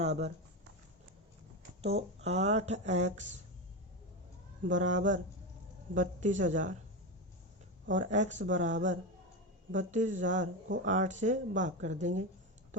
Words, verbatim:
बराबर, तो आठ एक्स बराबर बत्तीस हज़ार और x बराबर बत्तीस हज़ार को आठ से भाग कर देंगे